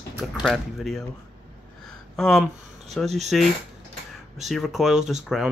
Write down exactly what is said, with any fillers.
a crappy video. Um, so as you see, receiver coil is just ground